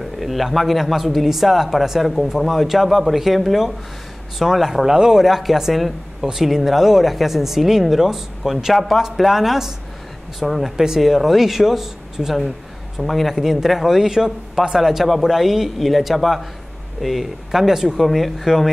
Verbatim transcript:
Las máquinas más utilizadas para hacer conformado de chapa, por ejemplo, son las roladoras que hacen, o cilindradoras que hacen cilindros con chapas planas, son una especie de rodillos, se usan, son máquinas que tienen tres rodillos, pasa la chapa por ahí y la chapa eh, cambia su geometría